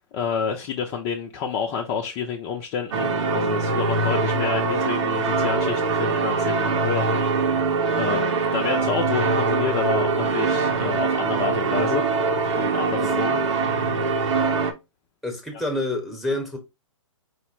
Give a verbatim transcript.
Äh, viele von denen kommen auch einfach aus schwierigen Umständen. Also das würde man deutlich mehr in niedrigen sozialen Schichten finden als in den höheren. Äh, da werden zwar auch Drogen kontrolliert, aber natürlich äh, auf andere Art und Weise. Und andere Drogen. Es gibt da eine sehr inter